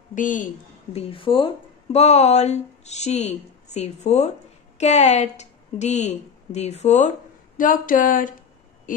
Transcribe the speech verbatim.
B. B for ball. C. C for cat. D. D for doctor.